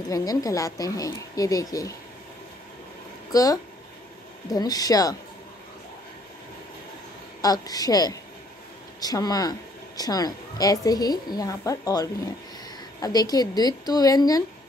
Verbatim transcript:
व्यंजन कहलाते हैं। ये देखिए, क धन श, अक्षय, क्षमा, क्षण, ऐसे ही यहाँ पर और भी हैं। अब देखिए द्वित्व व्यंजन,